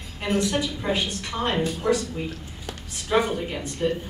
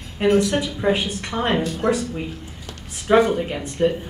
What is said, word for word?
And it was such a precious time. Of course, we struggled against it.